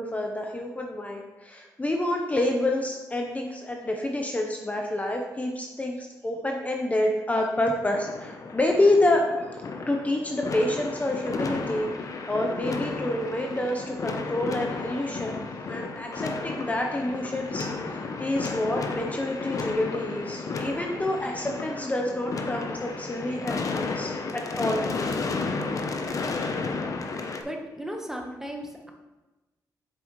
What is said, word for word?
for the human mind. We want labels, endings, and definitions, but life keeps things open ended or purpose. Maybe the to teach the patience or humility, or maybe to remind us to control an illusion, and accepting that illusions is what maturity really is. Even though acceptance does not come from silly happiness at all. But you know, sometimes